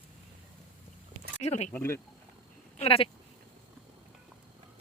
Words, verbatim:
Ini kan, Pak. Mana ada sih?